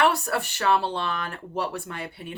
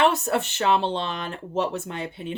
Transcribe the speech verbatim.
House of Shyamalan, what was my opinion